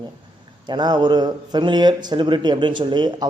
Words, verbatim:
ஏன்னா ஒரு familiar celebrity அப்படின்னு சொல்லி